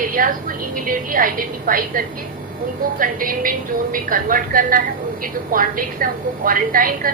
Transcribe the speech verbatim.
areas को immediately identify करके उनको कंटेनमेंट जोन में कन्वर्ट करना है, उनके जो कॉन्टेक्ट्स हैं उनको क्वारंटाइन करना